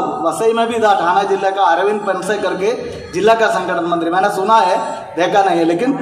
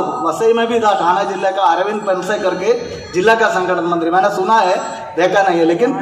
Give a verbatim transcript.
वसई में भी था, ठाणे जिले का अरविंद पनसेकर के जिला का संगठन मंत्री। मैंने सुना है, देखा नहीं है, लेकिन